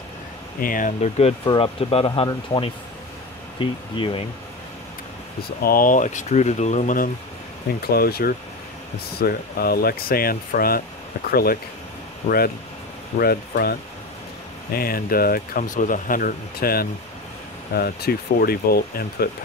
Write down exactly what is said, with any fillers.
and they're good for up to about one hundred twenty feet viewing. This is all extruded aluminum enclosure. This is a, a Lexan front, acrylic, red red front, and uh, comes with a one hundred ten uh, two forty volt input